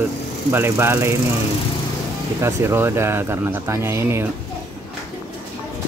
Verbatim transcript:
balai-balai ini dikasih roda karena katanya ini